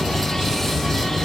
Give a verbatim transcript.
(no speech)